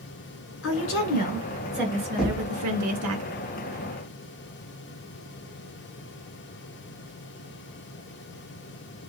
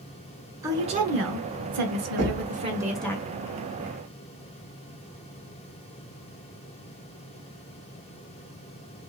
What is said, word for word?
"Oh, Eugenio," said Miss Miller with the friendliest act.